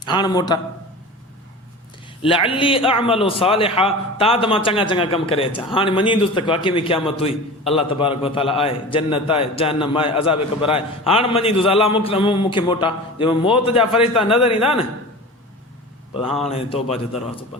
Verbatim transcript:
हाण मोटा लअल्ली अअमलु सालिहा ता त मां चङा चङा कम करे अचां हाणे मञींदुसि त वाकई में क़यामत हुई अल्लाह तबारक व तआला आहे जन्नत आहे जहन्नम आहे अज़ाब क़बर आहे हाणे मञींदुसि अल्लाह मूंखे मोटा जंहिंमें मौत जा फ़रिश्ता नज़र ईंदा न पर हाणे तौबा जो दरवाज़ो बंदि